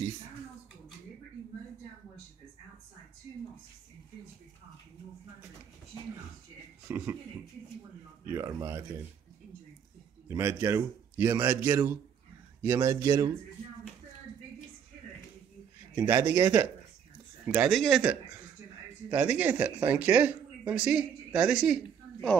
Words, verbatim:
Theranos will deliberately mowed down worshippers outside two mosques in Finsbury Park in North London in June last year, killing fifty-one-year-old You are mad, Hen. You mad, Ghetto? You mad, Ghetto? You mad, Ghetto? Can Daddy get it? Can Daddy get it? Daddy get it? Thank you. Let me see. Daddy see? Oh.